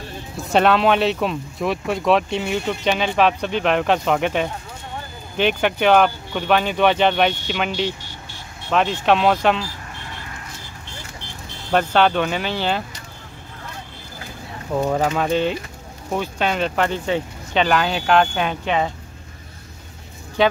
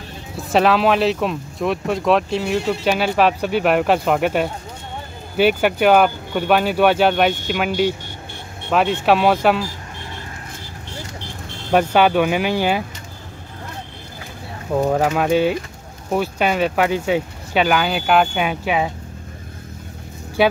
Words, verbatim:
अस्सलामुअलैकुम, Jodhpur God team YouTube channel पर आप सभी भाइयों का स्वागत है। देख सकते हो आप कुर्बानी दो हज़ार बाईस की मंडी। बारिश का मौसम, बरसात होने में ही है। और हमारे पूछते हैं व्यापारी से क्या लाए हैं, कहाँ से हैं, क्या है, क्या